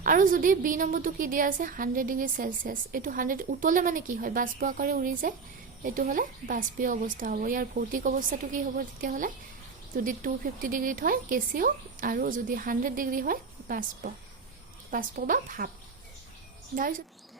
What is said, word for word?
আৰু যদি বি নম্বৰটো কি দিয়া আছে হাণ্ড্ৰেড ডিগ্ৰী সেলসিয়াস এটো হাণ্ড্ৰেড উতলে মানে কি হয় বাষ্প আকাৰে উৰি যায় এটো হলে বাষ্পীয় অৱস্থা হ'ব ইয়াৰ ভৌতিক অৱস্থাটো কি হ'ব তেতিয়া হলে যদি দুশ পঞ্চাশ ডিগ্ৰীত হয় গেছীয় আৰু যদি হাণ্ড্ৰেড ডিগ্ৰী হয় বাষ্প বাষ্প বা ভাপ